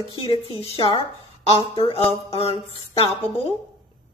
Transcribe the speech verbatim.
Lakita T. Sharp, author of Unstoppable.